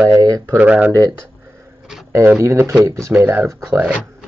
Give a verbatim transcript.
clay put around it, and even the cape is made out of clay.